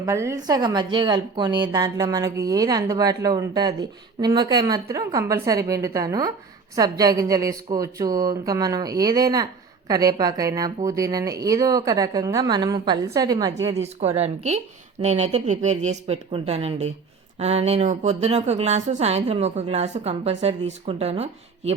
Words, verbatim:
పల్చగా మజ్జిగ కలుపుకొని దాంట్లో మనకి ఏది అందుబాటులో ఉంటుంది. నిమ్మకాయ మాత్రం కంపల్సరీ పిండుతాను. సబ్జా గింజలు వేసుకోవచ్చు. ఇంకా మనం ఏదైనా కరివేపాకైనా పుదీనా ఏదో ఒక రకంగా మనము పల్చటి మజ్జిగ తీసుకోవడానికి నేనైతే ప్రిపేర్ చేసి పెట్టుకుంటానండి. నేను పొద్దున ఒక గ్లాసు, సాయంత్రం ఒక గ్లాసు కంపల్సరీ తీసుకుంటాను.